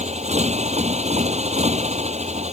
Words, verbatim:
(no speech)